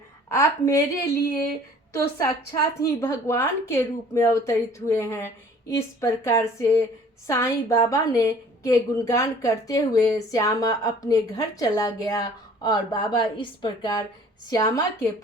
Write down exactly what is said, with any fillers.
आप मेरे लिए तो साक्षात ही भगवान के रूप में अवतरित हुए हैं। इस प्रकार से साईं बाबा ने के गुणगान करते हुए श्यामा अपने घर चला गया और बाबा इस प्रकार श्यामा के